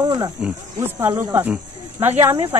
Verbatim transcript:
ना ऊस फालू पास मागे आम्ही